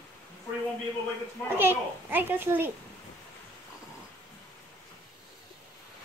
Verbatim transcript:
Before you won't be able to wake up tomorrow. Okay, go. I go sleep.